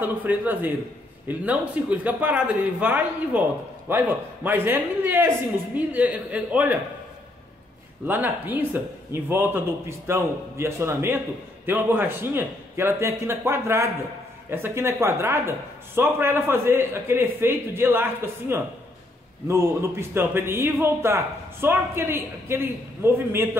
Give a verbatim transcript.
no freio traseiro. Ele não circula, ele fica parado, ele vai e volta, vai e volta. Mas é milésimos, mil, é, é, olha, lá na pinça, em volta do pistão de acionamento, tem uma borrachinha que ela tem a quina quadrada. Essa quina é quadrada só para ela fazer aquele efeito de elástico assim, ó, no, no pistão, para ele ir e voltar. Só aquele, aquele movimento